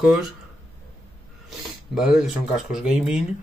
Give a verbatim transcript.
cascos, ¿vale? Que son cascos gaming.